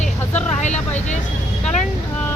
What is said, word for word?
हजर राहायला पाहिजे, कारण